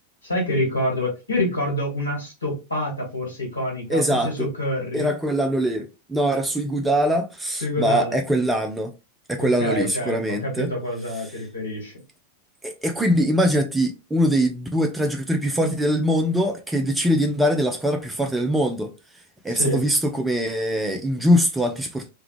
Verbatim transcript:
Sai che ricordo? Io ricordo una stoppata forse iconica, forse su Esatto, era Curry, quell'anno lì. No, era su Iguodala, su ma è Iguodala. quell'anno. È Ok, quell'anno lì ok, ho capito a sicuramente. cosa ti riferisci. E, e quindi immaginati uno dei due o tre giocatori più forti del mondo che decide di andare nella squadra più forte del mondo. È stato Sì. visto come ingiusto, antisportivo.